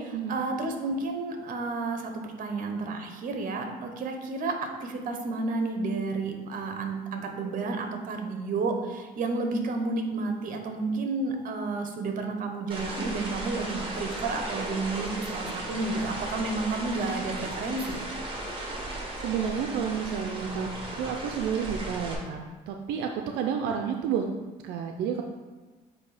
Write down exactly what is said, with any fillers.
Eee, terus mungkin, eee, satu pertanyaan terakhir ya, eee, kira-kira aktivitas mana nih dari, eee, an angkat beban atau kardio yang lebih kamu nikmati atau mungkin, eee, sudah pernah kamu jalani dan kamu lebih prefer atau lebih memilih salah satunya gitu? Apakah memang kamu nggak ada preferensi? Sebenarnya kalau misalnya menurut aku, aku sebenarnya bisa ya, Kak. Tapi aku tuh kadang orangnya tuh bosan, Kak. Jadi